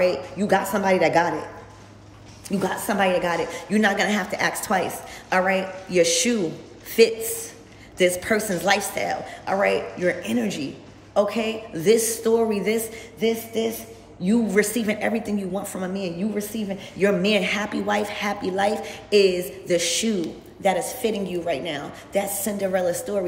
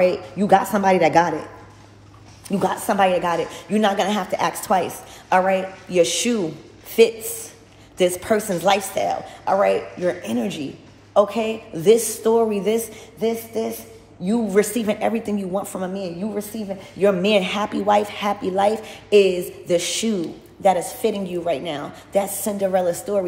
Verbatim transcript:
right? You got somebody that got it. You got somebody that got it. You're not going to have to ask twice, all right? Your shoe fits this person's lifestyle, all right? Your energy, okay? This story, this, this, this, you receiving everything you want from a man. You receiving your man, happy wife, happy life is the shoe that is fitting you right now. That's Cinderella story.